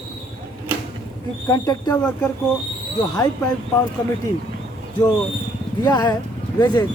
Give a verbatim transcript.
contractor worker को जो high power committee जो दिया है वेजेज